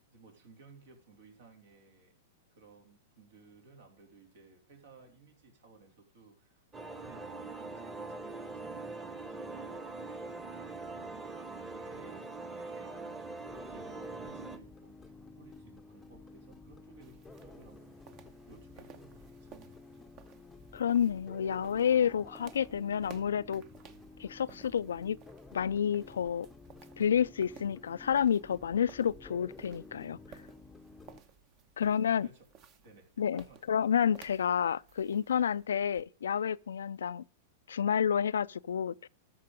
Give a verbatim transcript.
뭐 중견기업 정도 이상의 그런 분들은 아무래도 이제 회사 이미지 차원에서도 버릴 수 있는 방법에서 그런 쪽에는 그렇네요. 야외로 하게 되면 아무래도 객석수도 많이 많이 더 빌릴 수 있으니까 사람이 더 많을수록 좋을 테니까요. 그러면 그렇죠. 네네. 네, 그러면 제가 그 인턴한테 야외 공연장 주말로 해가지고